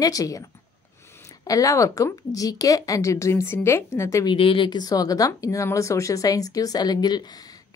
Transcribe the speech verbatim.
ചെയ്യണം. എല്ലാവർക്കും G K and ഡ്രീംസിൻ്റെ ഇന്നത്തെ വീഡിയോയിലേക്ക് സ്വാഗതം. ഇന്ന് നമ്മൾ സോഷ്യൽ സയൻസ് ക്യൂസ് അല്ലെങ്കിൽ